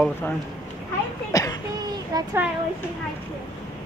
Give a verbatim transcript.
all the time. Hi, Pixie. That's why I always say hi to you.